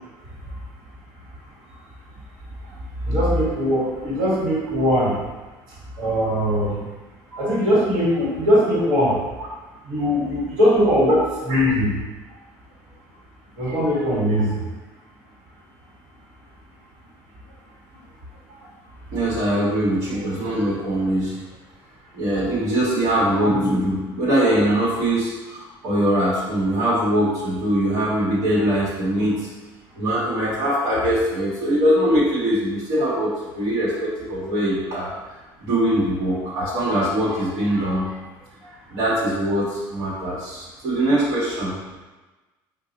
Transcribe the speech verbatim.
Just make one. You just make one. Uh, I think you just make you just make one. You you just make one work freely. Does not make one lazy. Yes, I agree with you. Does not make one lazy. Yeah, I think just you have work to do. Whether you're in an office or you're at home, you have work to do. You have maybe deadlines to meet. You might, you might have targets to meet. So it does not make you lazy. You still have work to do, irrespective of where you are doing the work. As long as work is being done, that is what matters. So the next question.